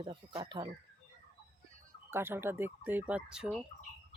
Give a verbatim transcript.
দেখো কাঁঠাল, কাঁঠালটা দেখতেই পাচ্ছ।